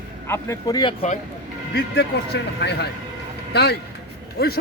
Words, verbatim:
আপনি করিয়া খয় বৃদ্ধে করছেন হায় হায়। তাই ওই